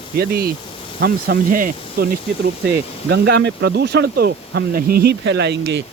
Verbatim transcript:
यदि हम समझें तो निश्चित रूप से गंगा में प्रदूषण तो हम नहीं ही फैलाएंगे,